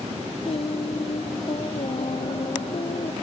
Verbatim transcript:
(no speech)